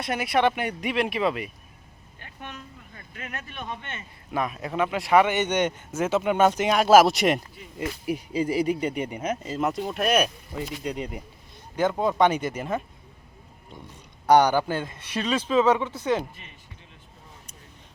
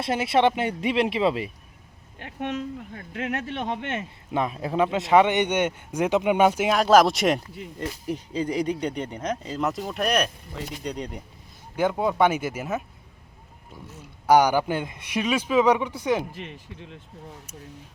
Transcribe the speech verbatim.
রাসায়নিক সার আপনি দিবেন কিভাবে? এখন ড্রেনে দিলে হবে না, এখন আপনার সার এই যে যেহেতু আপনার মালচিং আগলা বুঝছেন, এই যে এই দিক দিয়ে দিয়ে দিন। হ্যাঁ, এই মালচিং উঠায় ওই দিক দিয়ে দিয়ে দিন, দেওয়ার পর পানি দিয়ে দিন। হ্যাঁ, আর আপনি শিডিউল স্প্রে ব্যবহার করতেছেন? জি, শিডিউল স্প্রে ব্যবহার করি।